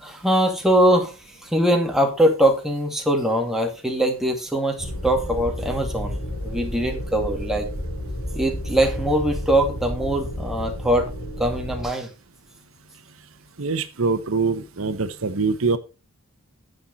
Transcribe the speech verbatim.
Uh, so, even after talking so long, I feel like there's so much to talk about Amazon we didn't cover. Like it, like more we talk, the more uh, thought come in the mind. Yes, bro, true. Uh, that's the beauty of